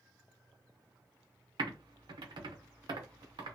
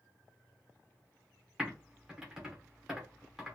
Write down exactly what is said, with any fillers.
(no speech)